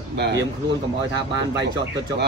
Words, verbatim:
Điểm luôn còn mọi tha ban vay cho tôi cho